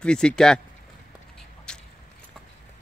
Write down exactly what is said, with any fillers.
fisica.